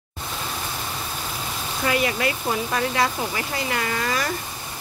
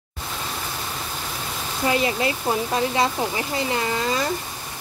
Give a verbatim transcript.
ใครอยากได้ฝนปาริดาส่งไปให้นะ